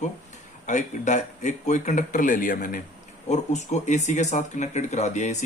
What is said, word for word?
तो एक एक कोई कंडक्टर ले लिया मैंने और उसको एसी के साथ कनेक्टेड करा दिया। एसी